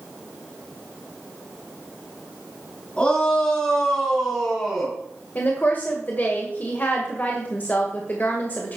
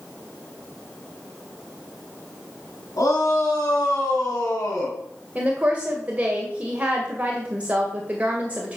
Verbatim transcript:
Oh! In the course of the day, he had provided himself with the garments of a